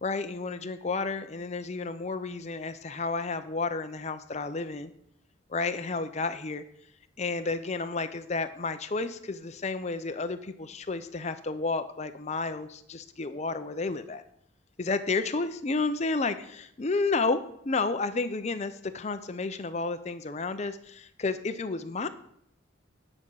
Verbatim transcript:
right? You want to drink water. And then there's even a more reason as to how I have water in the house that I live in, right? And how it got here. And again, I'm like, is that my choice? Because the same way is it other people's choice to have to walk like miles just to get water where they live at? Is that their choice? You know what I'm saying? Like, no, no. I think again that's the consummation of all the things around us. Because if it was my